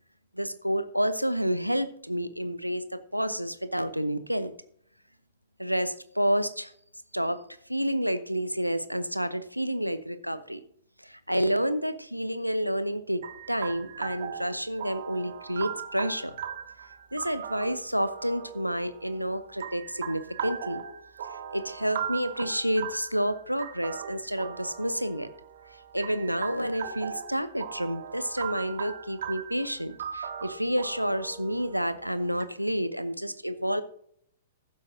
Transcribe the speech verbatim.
This quote also helped me embrace the pauses without any guilt. Rest paused, stopped feeling like laziness, and started feeling like recovery. I learned that healing and learning take time, and rushing them only creates pressure. This advice softened my inner critic significantly. It helped me appreciate slow progress instead of dismissing it. Even now, when I feel stuck at room, this reminder keeps me patient. It reassures me that I'm not late, I'm just evolving.